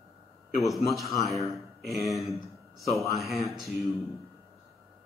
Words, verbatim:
it was much higher, and so I had to